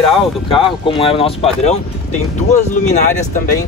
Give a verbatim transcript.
do carro, como é o nosso padrão, tem duas luminárias também